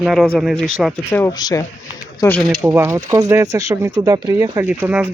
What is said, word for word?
на Роза не зійшла, то це взагалі теж неповага. От коли, здається, щоб ми туди приїхали, то нас